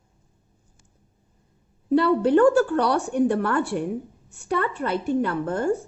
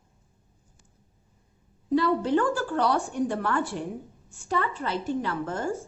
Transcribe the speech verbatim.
Now below the cross in the margin, start writing numbers